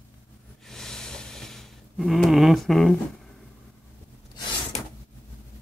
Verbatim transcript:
Mm-hmm.